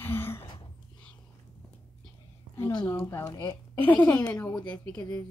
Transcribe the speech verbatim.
I don't know about it. I can't even hold this because it's